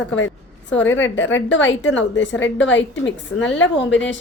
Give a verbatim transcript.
ഒക്കെ വരും. Sorry red red white എന്നാണ് ഉദ്ദേശിച്ചത്. റെഡ് വൈറ്റ് മിക്സ് നല്ല കോമ്പിനേഷൻ